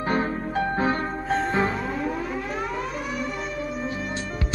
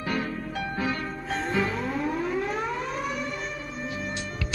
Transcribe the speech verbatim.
(no speech)